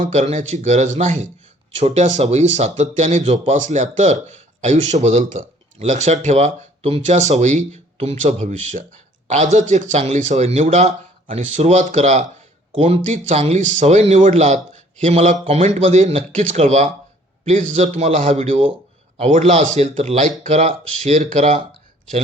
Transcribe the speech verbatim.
करण्याची गरज नाही. छोट्या सवयी सातत्याने जोपासल्या तर आयुष्य बदलतं. लक्षात ठेवा, तुमच्या सवयी तुमचं भविष्य. आजच एक चांगली सवय निवडा आणि सुरुवात करा. कोणती चांगली सवय निवडलात हे मला कॉमेंटमध्ये नक्कीच कळवा. प्लीज जर तुम्हाला हा व्हिडिओ आवडला असेल तर लाईक करा, शेअर करा.